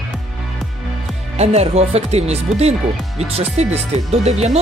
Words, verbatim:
Енергоефективність будинку від шістдесят до дев'яноста